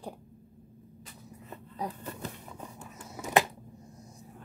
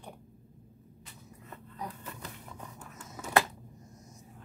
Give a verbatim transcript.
Okay. Uh.